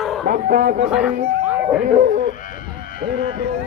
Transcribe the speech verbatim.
Maka Kasari,